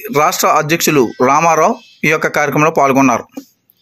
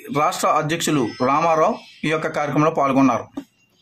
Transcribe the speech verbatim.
రాష్ట్ర అధ్యక్షులు రామారావు ఈ యొక్క కార్యక్రమంలో పాల్గొన్నారు.